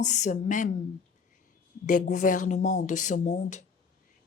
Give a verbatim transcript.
même des gouvernements de ce monde